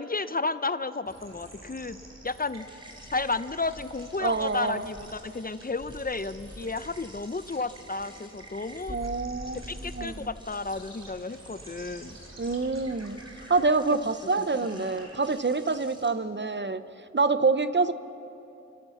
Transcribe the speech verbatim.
연기를 잘한다 하면서 봤던 것 같아. 그 약간 잘 만들어진 공포 영화다라기보다는 그냥 배우들의 연기의 합이 너무 좋았다. 그래서 너무 재밌게 끌고 갔다라는 생각을 했거든. 음. 아, 내가 그걸 봤어야 되는데. 다들 재밌다 재밌다 하는데 나도 거기에 껴서